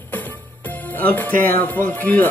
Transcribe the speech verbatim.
Uptown Funk you up.